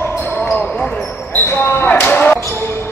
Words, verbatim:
O, dobry.